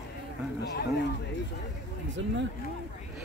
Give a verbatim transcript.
نزلنا